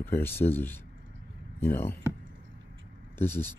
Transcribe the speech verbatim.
a pair of scissors. You know, this is